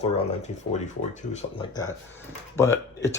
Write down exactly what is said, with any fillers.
around nineteen forty, forty-two, something like that. But it